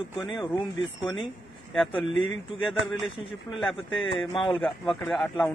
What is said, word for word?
room తీసుకొని living together relationship లో లేకపోతే మామూలుగా అక్కడ అట్లా